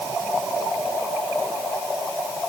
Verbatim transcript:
(no speech)